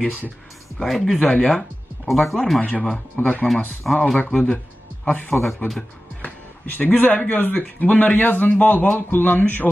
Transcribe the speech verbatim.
Gayet güzel ya. Odaklar mı acaba? Odaklamaz. Aha odakladı. Hafif odakladı. İşte güzel bir gözlük. Bunları yazın bol bol kullanmış